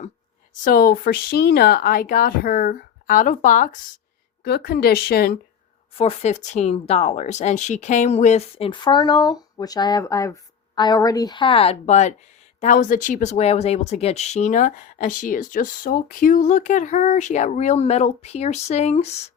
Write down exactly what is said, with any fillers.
So for Sheena, I got her out of box, good condition, for fifteen dollars. And she came with Inferno, which I have, I've, I already had, but that was the cheapest way I was able to get Sheena. And she is just so cute. Look at her. She got real metal piercings.